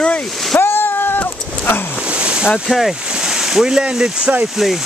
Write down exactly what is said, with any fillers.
Three, help! Okay, we landed safely.